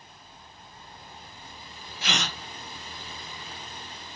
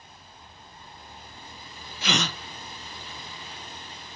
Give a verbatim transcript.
(no speech)